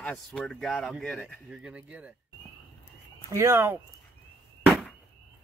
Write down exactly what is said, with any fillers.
I swear to God, I'll you're get gonna, it. You're gonna get it. You know,